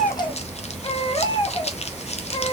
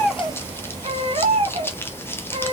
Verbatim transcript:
(no speech)